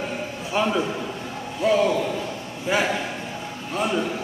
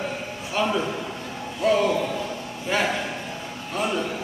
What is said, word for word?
under, roll, back, under.